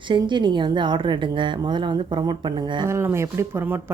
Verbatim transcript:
செஞ்சு நீங்கள் வந்து ஆர்டர் எடுங்க. முதல்ல வந்து ப்ரொமோட் பண்ணுங்கள். முதல்ல நம்ம எப்படி ப்ரொமோட்